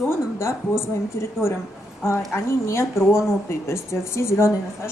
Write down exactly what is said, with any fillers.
да, по своим территориям, они не тронуты, то есть все зеленые насаждения